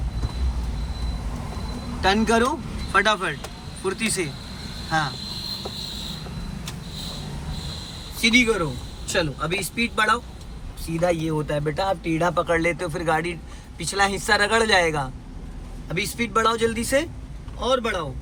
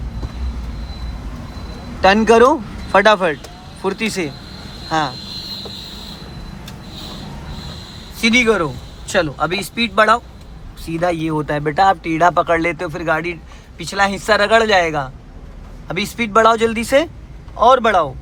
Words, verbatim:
Turn करो फटाफट फुर्ती से, हाँ सीधी करो। चलो अभी स्पीड बढ़ाओ। सीधा ये होता है बेटा, आप टेढ़ा पकड़ लेते हो फिर गाड़ी पिछला हिस्सा रगड़ जाएगा। अभी स्पीड बढ़ाओ जल्दी से, और बढ़ाओ।